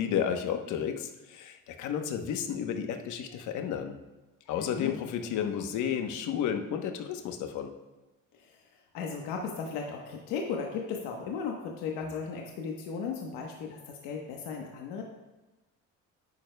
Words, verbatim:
der Archaeopteryx, der kann unser Wissen über die Erdgeschichte verändern. Außerdem profitieren Museen, Schulen und der Tourismus davon. Also gab es da vielleicht auch Kritik oder gibt es da auch immer noch Kritik an solchen Expeditionen? Zum Beispiel, dass das Geld besser in andere